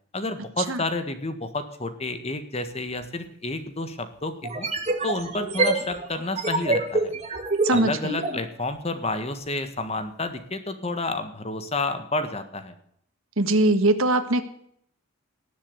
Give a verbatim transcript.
अगर बहुत अच्छा। सारे रिव्यू बहुत छोटे, एक जैसे या सिर्फ एक दो शब्दों के हों, तो उन पर थोड़ा शक करना सही रहता है। समझ अलग-अलग गई। प्लेटफ़ॉर्म्स और बायो से समानता दिखे तो थोड़ा भरोसा बढ़ जाता है। जी, ये तो आपने